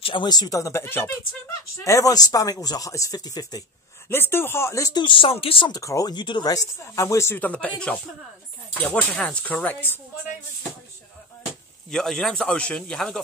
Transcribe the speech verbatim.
and we'll see who does a better job. Be too much, everyone's spamming. Also, it's fifty fifty. Let's do hard. Let's do some. Give some to Coral, and you do the rest, so. and we'll see who's done the better job. Wash my hands. Okay. Yeah, wash your hands. Correct. My name is Ocean. I, I... Your, your name's the Ocean. You haven't got